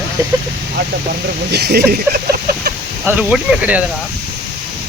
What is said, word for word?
ஆட்டை பறந்துட போது அதில் ஒன்றுமே கிடையாதுடா.